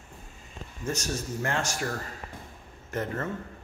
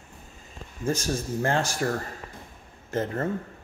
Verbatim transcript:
This is the master bedroom.